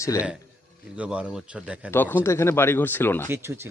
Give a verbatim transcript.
ছিলেন দীর্ঘ বারো বছর দেখেন। তখন তো এখানে বাড়িঘর ছিল না, কিছু ছিল